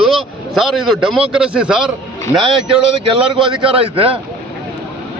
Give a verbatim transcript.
Sir ಇದು democracy sir, ನ್ಯಾಯ ಕೇಳೋದಕ್ಕೆ ಎಲ್ಲರಿಗೂ ಅಧಿಕಾರ ಐತೆ.